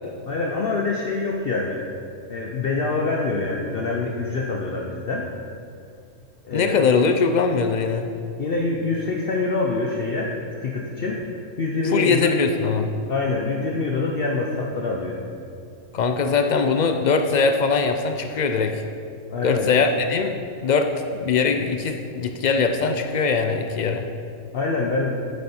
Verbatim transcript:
Aynen ama öyle şey yok yani. E, bedava vermiyor yani. Dönemlik ücret alıyorlar bizden. Ne kadar oluyor? Çok almıyorlar yine. Yine yüz seksen euro alıyor şeye, ticket için. Full gezebiliyorsun ama. Aynen, yüz yirmi euro da diğer masrafları alıyor. Kanka zaten bunu dört seyahat falan yapsan çıkıyor direkt. Aynen. dört seyahat dediğim dört bir yere iki git gel yapsan çıkıyor yani iki yere. Aynen ben